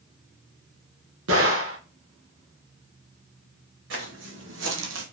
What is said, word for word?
(no speech)